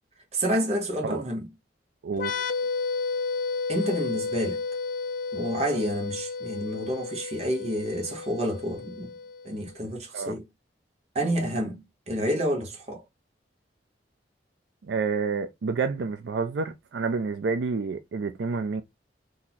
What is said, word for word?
بس انا عايز اسالك سؤال بقى مهم. قول. انت بالنسبه لك، وعادي انا مش يعني الموضوع ما فيش فيه اي صح وغلط، هو يعني اختلافات اه. شخصيه. انهي اهم، العيله ولا الصحاب؟ آه، بجد مش بهزر، انا بالنسبه لي الاتنين مهمين